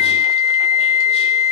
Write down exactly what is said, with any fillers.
(no speech)